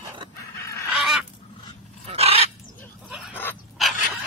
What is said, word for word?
(no speech)